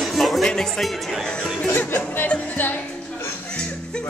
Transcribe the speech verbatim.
Oh, we're getting excited here.